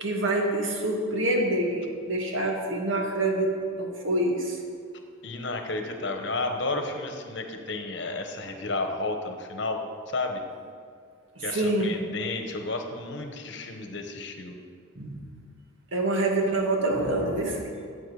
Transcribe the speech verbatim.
que vai te surpreender, deixar assim, não acredito que não foi isso. Inacreditável, né? Eu adoro filme assim, né, que tem eh, essa reviravolta no final, sabe? Que é Sim, surpreendente. Eu gosto muito de filmes desse estilo. é uma reviravolta grande, viu?